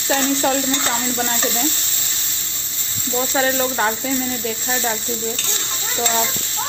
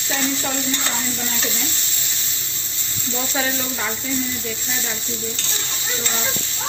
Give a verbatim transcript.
Chinese salt में chowmein बना के दें। बहुत सारे लोग डालते हैं, मैंने देखा है डालते हुए, तो आप